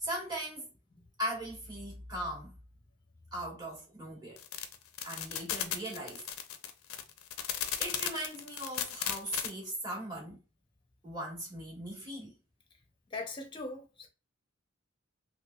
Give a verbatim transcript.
Sometimes I will feel calm out of nowhere and later realize it reminds me of how safe someone once made me feel. That's a true.